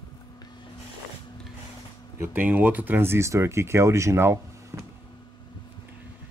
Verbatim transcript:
Eu tenho outro transistor aqui que é original.